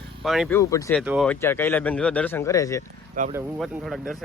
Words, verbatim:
પાણી પીવું પડશે. તો અત્યારે કૈલાબેન જો દર્શન કરે છે, તો આપણે હું વતન થોડાક દર્શન